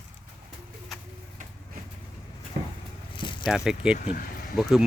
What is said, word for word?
ตาแพ็กเกจนี่บ่คือ